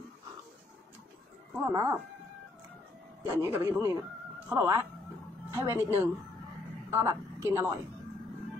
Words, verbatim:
อร่อยมากอย่างนี้เดี๋ยวไปกินพรุ่งนี้เขาบอกว่าให้เว้นนิดนึงก็แบบกินอร่อย